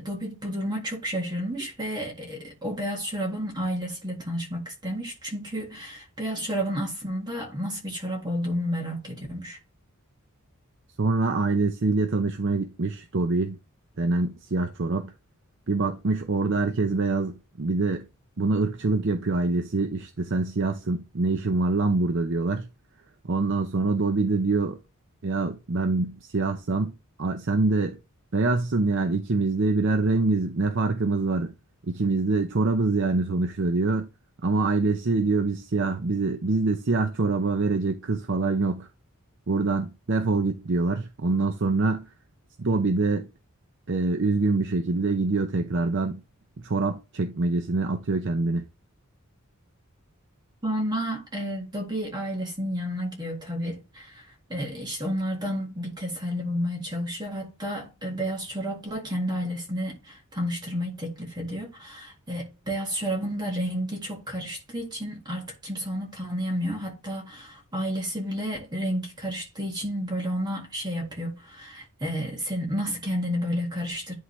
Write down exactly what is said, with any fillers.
Dobit bu duruma çok şaşırmış ve e, o beyaz çorabın ailesiyle tanışmak istemiş. Çünkü beyaz çorabın aslında nasıl bir çorap olduğunu merak ediyormuş. Sonra ailesiyle tanışmaya gitmiş Dobby denen siyah çorap. Bir bakmış orada herkes beyaz. Bir de buna ırkçılık yapıyor ailesi. İşte sen siyahsın, ne işin var lan burada diyorlar. Ondan sonra Dobby de diyor ya ben siyahsam a- sen de beyazsın, yani ikimiz de birer rengiz, ne farkımız var? İkimiz de çorabız yani sonuçta diyor. Ama ailesi diyor biz siyah, bize biz de siyah çoraba verecek kız falan yok. Buradan defol git diyorlar. Ondan sonra Dobby de e, üzgün bir şekilde gidiyor, tekrardan çorap çekmecesine atıyor kendini. Sonra e, Dobby ailesinin yanına gidiyor tabii. E, işte onlardan bir teselli bulmaya çalışıyor. Hatta e, beyaz çorapla kendi ailesini tanıştırmayı teklif ediyor. E, beyaz çorabın da rengi çok karıştığı için artık kimse onu tanıyamıyor. Hatta ailesi bile rengi karıştığı için böyle ona şey yapıyor. E, sen nasıl kendini böyle karıştırdın